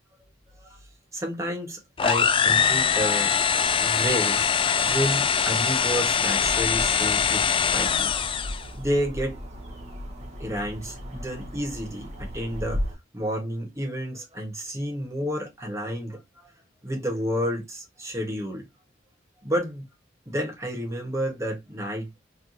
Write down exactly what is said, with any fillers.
Sometimes I envy the way young herbivores naturally sync with society. They get errands done easily, attend the morning events, and seem more aligned with the world's schedule. But then I remember that night